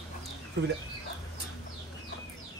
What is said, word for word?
Coba lihat.